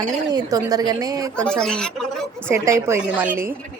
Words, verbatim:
కానీ తొందరగానే కొంచెం సెట్ అయిపోయింది మళ్ళీ.